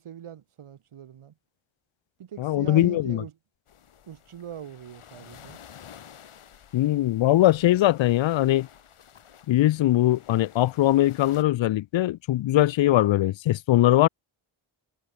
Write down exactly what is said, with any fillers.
sevilen sanatçılarından. Bir tek Ha, onu siyahi bilmiyordum diye bak. ırk, ırkçılığa uğruyor sadece. Hmm, vallahi şey zaten ya hani bilirsin bu hani Afro Amerikanlar özellikle çok güzel şeyi var böyle ses tonları var.